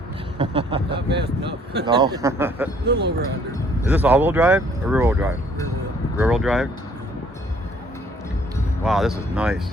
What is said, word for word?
Not fast enough. No? A little over one hundred. Is this all-wheel drive or rear-wheel drive? Rear-wheel. Rear-wheel drive? Wow, this is nice.